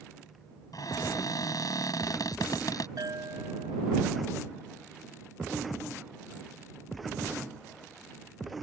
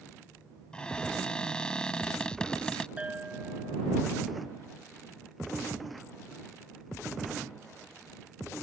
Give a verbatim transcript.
(no speech)